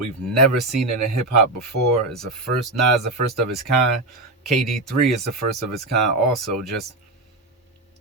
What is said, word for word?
we've never seen it in hip-hop before. It's the first, Nas the first of his kind. K D three is the first of its kind also. Just